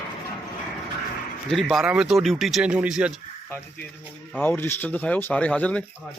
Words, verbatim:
ਜਿਹੜੀ ਬਾਰਾਂ ਵਜੇ ਤੋਂ ਡਿਊਟੀ ਚੇਂਜ ਹੋਣੀ ਸੀ ਅੱਜ? ਹਾਂਜੀ ਚੇਂਜ ਹੋ ਗਈ। ਆਓ ਰਜਿਸਟਰ ਦਿਖਾਓ, ਸਾਰੇ ਹਾਜ਼ਰ ਨੇ?